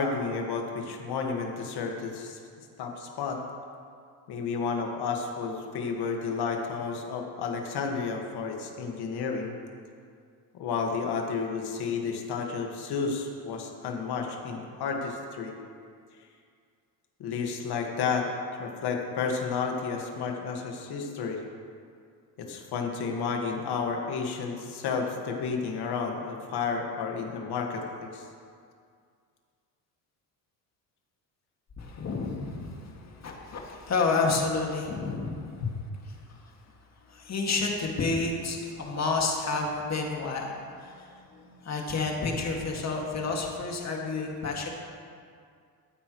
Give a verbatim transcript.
arguing about which monument deserved its top spot. Maybe one of us would favor the Lighthouse of Alexandria for its engineering, while the other would say the statue of Zeus was unmatched in artistry. Lists like that reflect personality as much as its history. It's fun to imagine our ancient selves debating around a fire or in a marketplace. Oh, absolutely. Ancient debates must have been wild. I can picture philosoph- philosophers arguing passionately